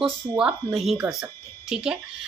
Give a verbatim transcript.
को स्वाप नहीं कर सकते, ठीक है।